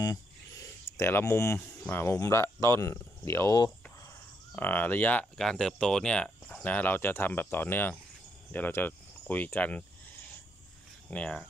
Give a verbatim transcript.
แต่ละมุมมุมละต้นเดี๋ยวระยะการเติบโตเนี่ยนะเราจะทำแบบต่อเนื่องเดี๋ยวเราจะคุยกันเนี่ย